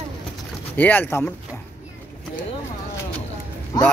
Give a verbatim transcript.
ఏ వాళ్ళ తమ్ముడు